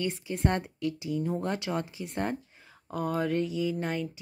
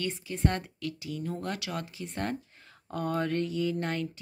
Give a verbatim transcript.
इसके साथ एटीन होगा चौथ के साथ, और ये नाइनटीन